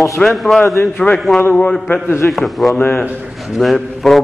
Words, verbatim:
Освен това, един човек може да говори пет езика. Това не е, не е проблем.